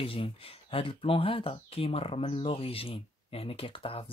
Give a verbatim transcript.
لوريجين. هاد البلون هذا كيمر من لوريجين، يعني كيقطع